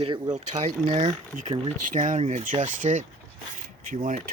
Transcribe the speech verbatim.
Get it real tight in there. You can reach down and adjust it if you want it